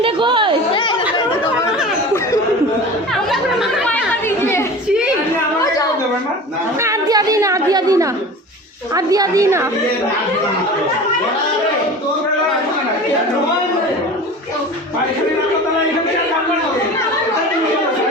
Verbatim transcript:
আদিয়া দি না আদিয়া দি না আদিয়া দি না